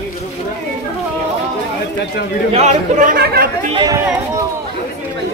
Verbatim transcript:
यार पुराना है।